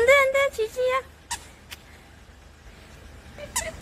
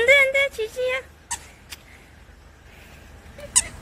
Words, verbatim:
안돼 안돼 지지야.